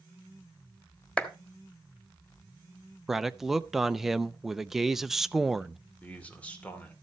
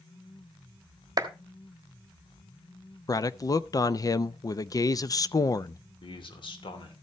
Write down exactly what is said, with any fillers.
Braddock looked on him with a gaze of scorn. "These astonish